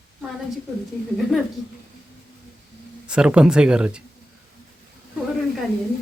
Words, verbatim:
मानाची खुर्ची घरातली सरपंच आहे घराची वरून खाली